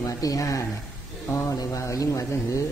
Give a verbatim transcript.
มาที่ห้าอ๋อเลยว่ายิ่งว่าจะหือ